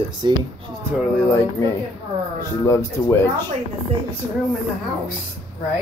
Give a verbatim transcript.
See, she's totally like me. She loves to wedge. Probably the safest room in the house. Right?